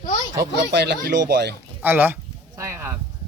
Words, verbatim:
เขาเขาไปหลักกิโลบ่อยอ้าวเหรอใช่ครับ